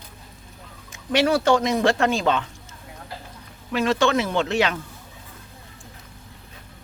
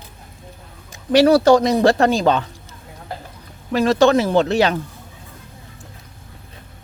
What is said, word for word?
เมนูโต๊ะหนึ่งเบิร์ดเท่านี้บ่เมนูโต๊ะหนึ่งหมดหรือยัง